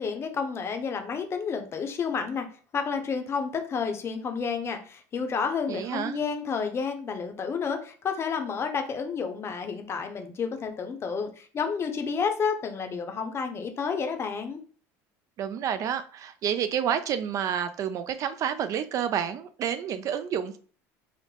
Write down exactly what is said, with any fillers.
Hiện cái công nghệ như là máy tính lượng tử siêu mạnh nè, hoặc là truyền thông tức thời xuyên không gian nha, hiểu rõ hơn về Vậy hả? không gian, thời gian và lượng tử nữa, có thể là mở ra cái ứng dụng mà hiện tại mình chưa có thể tưởng tượng, giống như giê pê ét á, từng là điều mà không có ai nghĩ tới vậy đó bạn. Đúng rồi đó. Vậy thì cái quá trình mà từ một cái khám phá vật lý cơ bản đến những cái ứng dụng